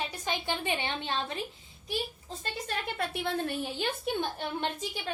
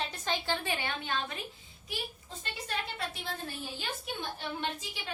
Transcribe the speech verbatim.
satisfy कर दे रहे हैं हम यहाँ पर ही कि उस पर किस तरह के प्रतिबंध नहीं है, ये उसकी मर्जी के